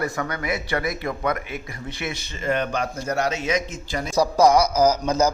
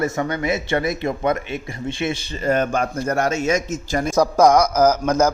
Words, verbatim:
समय में चने के ऊपर एक विशेष बात नजर आ रही है कि चने सप्ताह मतलब